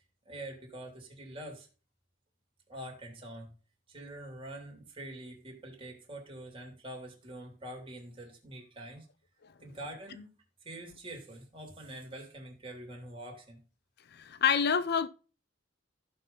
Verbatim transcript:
Yet, because the city loves art and sound, children run freely, people take photos, and flowers bloom proudly in the neat lines. The garden feels cheerful, open, and welcoming to everyone who walks in. I love how